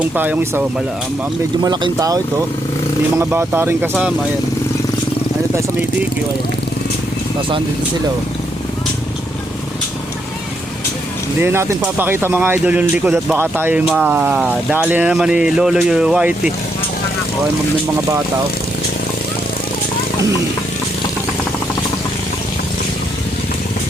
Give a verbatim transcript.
Kung tayong isa, mala, um, medyo malaking tao ito. May mga bata rin kasama. Ayan. Ayan tayo sa may D Q. Ayan. Tapos dito sila. Oh. Hindi natin papakita mga idol yung likod at baka tayo madali na naman ni Lolo Whitey. O yung mga bata. Oh.